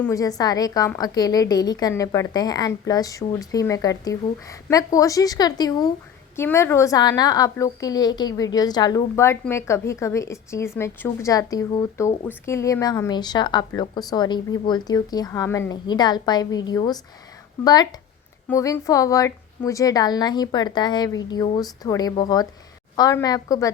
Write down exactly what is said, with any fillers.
मुझे सारे काम अकेले डेली करने पड़ते हैं एंड प्लस शूट्स भी मैं करती हूँ। मैं कोशिश करती हूँ कि मैं रोज़ाना आप लोग के लिए एक एक वीडियोस डालूँ, बट मैं कभी कभी इस चीज़ में चूक जाती हूँ, तो उसके लिए मैं हमेशा आप लोग को सॉरी भी बोलती हूँ कि हाँ मैं नहीं डाल पाई वीडियोस। बट मूविंग फॉरवर्ड मुझे डालना ही पड़ता है वीडियोस थोड़े बहुत। और मैं आपको